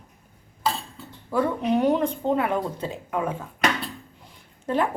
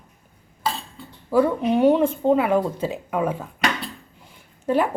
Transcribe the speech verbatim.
ஒரு மூணு ஸ்பூன் அளவு ஊற்றுறேன், அவ்வளோதான். இதில்